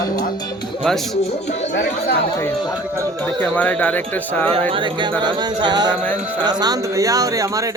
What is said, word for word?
बस देखिए हमारे डायरेक्टर साहब है, कैमरामैन शांत भैया और हमारे